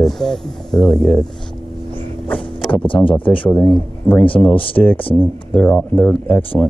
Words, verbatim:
Really good. A couple times I fish with him, bring some of those sticks, and they're they're excellent.